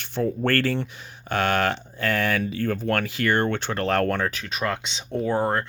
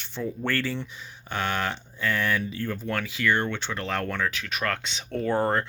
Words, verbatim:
for waiting, uh, and you have one here which would allow one or two trucks, or